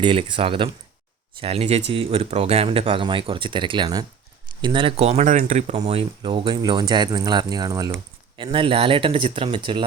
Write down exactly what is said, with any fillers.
വീഡിയോയിലേക്ക് സ്വാഗതം. ശാലിനി ചേച്ചി ഒരു പ്രോഗ്രാമിൻ്റെ ഭാഗമായി കുറച്ച് തിരക്കിലാണ്. ഇന്നലെ കോമണർ എൻട്രി പ്രൊമോയും ലോഗോയും ലോഞ്ചായത് നിങ്ങൾ അറിഞ്ഞു കാണുമല്ലോ. എന്നാൽ ലാലേട്ടൻ്റെ ചിത്രം വെച്ചുള്ള